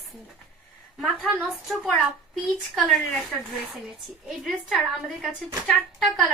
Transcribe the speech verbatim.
এনেছি, মাথা নষ্ট করা পিচ কালারের একটা ড্রেস এনেছি। এই ড্রেসটার আমাদের কাছে চারটা কালার